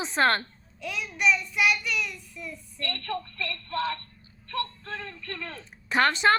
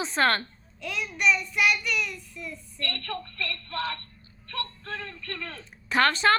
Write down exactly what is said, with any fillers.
Nasılsın? Evet, sen de nasılsın? Çok ses var. Çok gürültülü. Tavşan